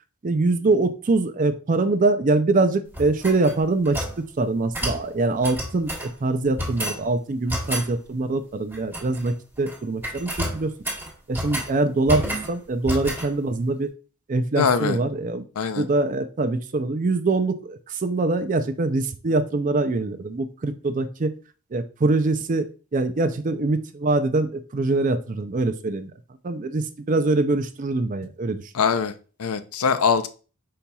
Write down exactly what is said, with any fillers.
yüzde otuz e, paramı da yani birazcık e, şöyle yapardım, nakitli tutardım aslında. Yani altın e, tarzı yatırımlarda, altın gümüş tarzı yatırımlarda tutardım. Yani biraz nakitte durmak isterim. Çünkü biliyorsun ya şimdi eğer dolar tutsam e, doların kendi bazında bir enflasyonu Abi. var. E, bu Aynen. da e, tabii ki sorun olur. yüzde onluk kısımda da gerçekten riskli yatırımlara yönelirdim. Bu kriptodaki e, projesi yani gerçekten ümit vaat eden e, projelere yatırırdım. Öyle söyleyeyim yani. Hatta riski biraz öyle bölüştürürdüm ben yani. Öyle düşün. Abi. Evet. Sen alt